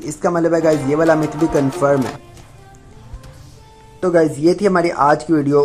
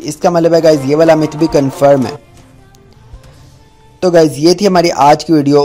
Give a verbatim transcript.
इसका मतलब है गाइज ये वाला मिथ भी कंफर्म है। तो गाइज ये थी हमारी आज की वीडियो।